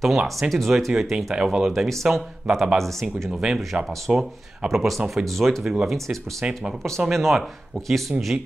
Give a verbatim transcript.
Então vamos lá, cento e dezoito vírgula oitenta é o valor da emissão, data base de cinco de novembro, já passou. A proporção foi dezoito vírgula vinte e seis por cento, uma proporção menor, o que isso indica